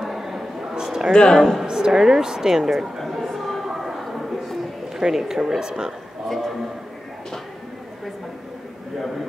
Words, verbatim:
Starter, no. Starter, standard. Pretty charisma. Charisma.